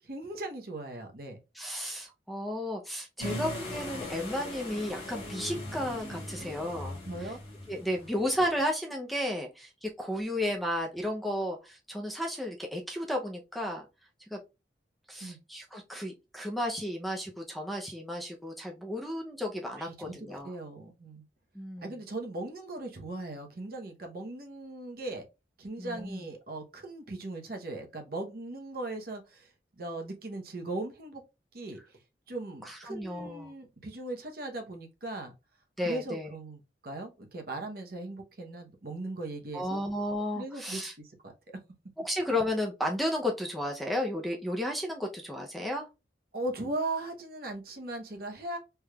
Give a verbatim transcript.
굉장히 좋아해요. 네. 어 제가 보기에는 엠마 님이 약간 미식가 같으세요. 저요? 이게 네 묘사를 하시는 게 이게 고유의 맛 이런 거 저는 사실 이렇게 애 키우다 보니까 제가 음. 이거 그 그 맛이 이 맛이고 저 맛이 이 맛이고 잘 모른 적이 아이 저도 많았거든요. 그래요. 음. 아이 근데 음. 저는 먹는 거를 좋아해요. 굉장히 그러니까 먹는 게 음. 굉장히 어 큰 비중을 차지해요. 그러니까 먹는 거에서 어 느끼는 즐거움, 행복이 좀 그럼요. 큰 비중을 차지하다 보니까 네 그래서 네. 그런가요? 이렇게 말하면서 행복했나? 먹는 거 얘기해서? 어. 그래서 그럴 수도 있을 것 같아요. 혹시 그러면은 만드는 것도 좋아하세요? 요리 요리하시는 것도 좋아하세요? 어 좋아하지는 않지만 제가 해학